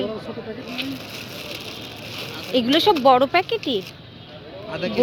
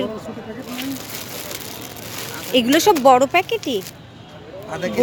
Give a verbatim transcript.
এগুলো সব বড় প্যাকেটই।